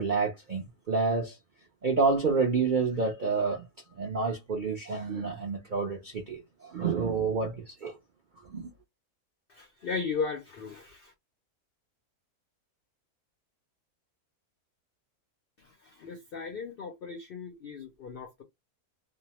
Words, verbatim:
relaxing. Plus, it also reduces that uh, noise pollution in a crowded city. So, what do you say? Yeah, you are true. The silent operation is one of the